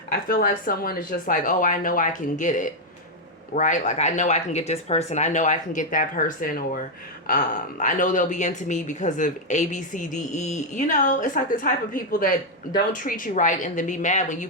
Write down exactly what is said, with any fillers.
I feel like someone is just like, oh, I know I can get it, right? Like, I know I can get this person. I know I can get that person. Or um, I know they'll be into me because of A, B, C, D, E. You know, it's like the type of people that don't treat you right and then be mad when you